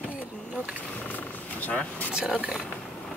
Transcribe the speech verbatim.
Okay. Sorry? I said okay.